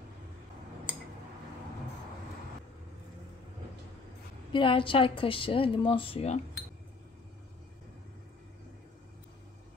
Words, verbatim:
Birer çay kaşığı limon suyu.